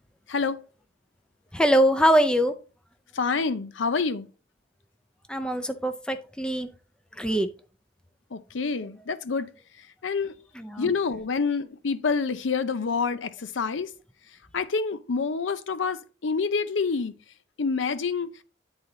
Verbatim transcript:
Hello. Hello, how are you? Fine. How are you? I'm also perfectly great. Okay, that's good. And Yeah. you know, when people hear the word exercise, I think most of us immediately imagine